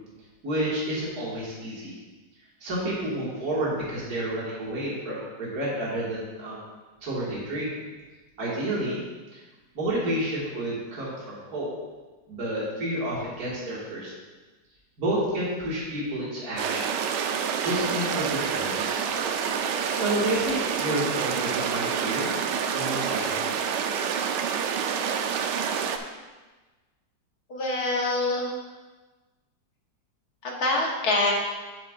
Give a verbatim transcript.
which isn't always easy. Some people move forward because they're running away from regret rather than um, toward a dream. Ideally, motivation would come from hope, but fear often gets there first. Both can push people into action, just in different ways. So do you think you're motivated by fear or by hope? Well, about that,